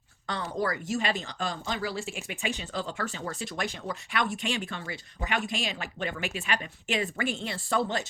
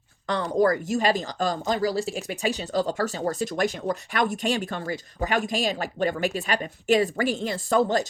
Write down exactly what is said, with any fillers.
Um, or you having um, unrealistic expectations of a person or a situation, or how you can become rich, or how you can, like, whatever, make this happen, is bringing in so much